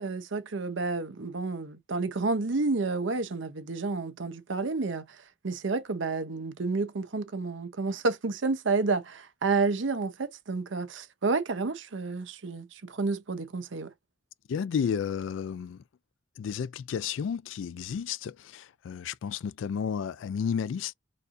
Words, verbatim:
Heu, c'est vrai que, bah, bon, heu, dans les grandes lignes, heu, ouais, j'en avais déjà entendu parler, mais heu, mais c'est vrai que, bah, de mieux comprendre comment comment ça fonctionne, ça aide à à agir, en fait. Donc heu, ouais, ouais, carrément, je suis, heu, je suis je suis preneuse pour des conseils, ouais. Il y a des, hem, des applications qui existent, heu, je pense notamment à à Minimalist.